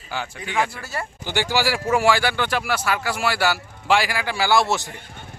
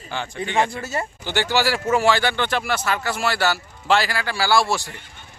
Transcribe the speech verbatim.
আচ্ছা ঠিক আছে। তো দেখতে পাচ্ছেন পুরো ময়দানটা হচ্ছে আপনার সার্কাস ময়দান বা এখানে একটা মেলাও বসে।